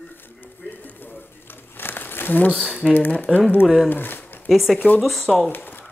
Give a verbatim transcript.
Vamos ver, né? Amburana. Esse aqui é o do sol.